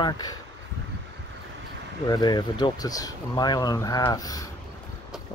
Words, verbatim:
park where they have adopted a mile and a half